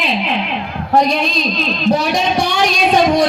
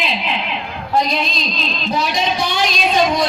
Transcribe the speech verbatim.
और यही बॉर्डर पार ये सब हो